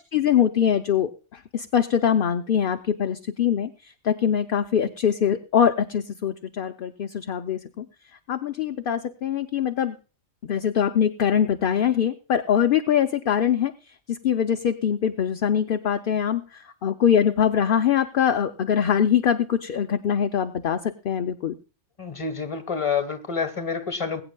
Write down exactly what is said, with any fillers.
चीज़ें होती हैं जो स्पष्टता माँगती हैं आपकी परिस्थिति में, ताकि मैं काफ़ी अच्छे से और अच्छे से सोच-विचार करके सुझाव दे सकूँ। आप मुझे ये बता सकते हैं कि मतलब वैसे तो आपने एक कारण बताया ही है, पर और भी कोई ऐसे कारण हैं जिसकी वज़ह से टीम पे भरोसा नहीं कर पाते हैं आप? अ, कोई अनुभव रहा है आपका? अ, अगर हाल ही का भी कुछ अ, घटना है तो आप बता सकते हैं बिल्कुल। जी, जी, बिल्कुल अ, बिल्कुल ऐसे मेरे कुछ अनु